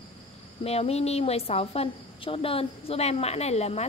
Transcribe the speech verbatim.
Mèo mini mười sáu phân. Chốt đơn giúp em mã này là mã